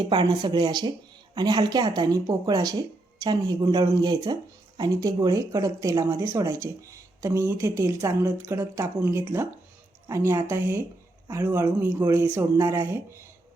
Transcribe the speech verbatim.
पानं सगळे असे आणि हलक्या हाताने पोकळ असे छान हे गुंडाळून घ्यायचं आणि ते गोळे कडक तेलामध्ये सोडायचे. तर मी इथे तेल चांगलं कडक तापून घेतलं आणि आता हे हळूहळू मी गोळे सोडणार आहे.